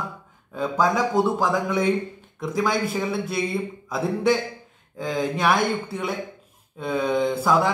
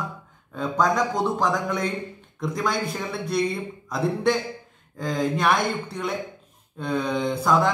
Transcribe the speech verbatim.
പല പൊതുപദങ്ങളെയും കൃത്യമായി വിശകലനം ചെയ്യുകയും അതിൻ്റെ ന്യായയുക്തികളെ സാധാരണ